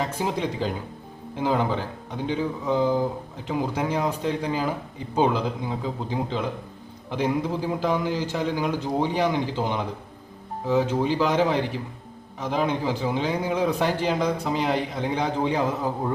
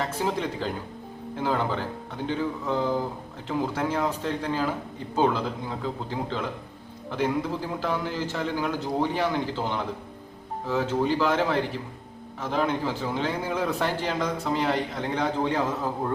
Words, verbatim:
മാക്സിമത്തിൽ എത്തിക്കഴിഞ്ഞു എന്ന് വേണം പറയാൻ. അതിൻ്റെ ഒരു ഏറ്റവും മൂർധന്യാവസ്ഥയിൽ തന്നെയാണ് ഇപ്പോൾ ഉള്ളത് നിങ്ങൾക്ക് ബുദ്ധിമുട്ടുകൾ. അത് എന്ത് ബുദ്ധിമുട്ടാണെന്ന് ചോദിച്ചാൽ നിങ്ങളുടെ ജോലിയാണെന്ന് എനിക്ക് തോന്നണത്. ജോലി ഭാരമായിരിക്കും, അതാണ് എനിക്ക് മനസ്സിലാവുന്നത്. ഒന്നുമില്ലെങ്കിൽ നിങ്ങൾ റിസൈൻ ചെയ്യേണ്ട സമയമായി, അല്ലെങ്കിൽ ആ ജോലി